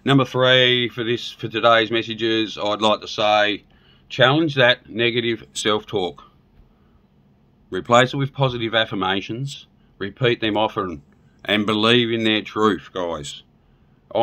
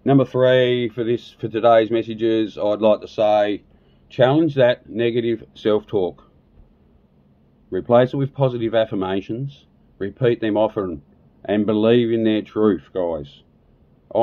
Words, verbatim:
Number three for this for today's messages, I'd like to say, challenge that negative self-talk. Replace it with positive affirmations. Repeat them often and believe in their truth, guys.